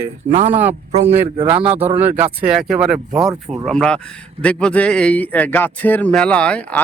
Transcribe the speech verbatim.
নানা রঙের নানা ধরনের গাছে একেবারে ভরপুর। আমরা দেখব যে এই গাছের মেলায়